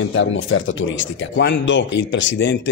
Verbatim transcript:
un'offerta turistica. Quando il presidente